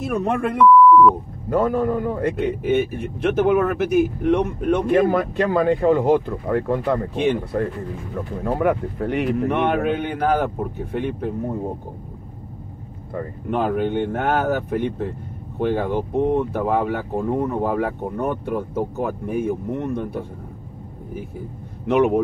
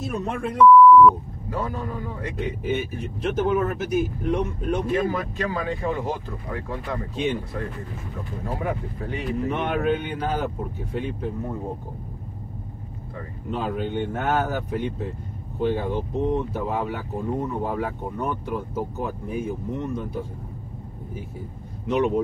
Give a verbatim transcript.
tranquilo, no arreglo. No, no, no, no, es que... Eh, eh, yo te vuelvo a repetir, lo, lo ¿Quién, ma ¿Quién maneja a los otros? A ver, contame. ¿Quién? ¿Sabes? Los que me nombraste, Felipe. No arreglé nada porque Felipe es muy boco. Está bien. No arreglé nada, Felipe juega dos puntas, va a hablar con uno, va a hablar con otro, tocó a medio mundo, entonces dije, no lo volví.